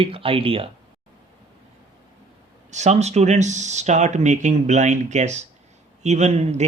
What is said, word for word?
quick idea. Some students start making blind guess, even they